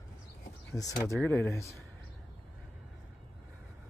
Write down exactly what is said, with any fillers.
This is how dirty it is.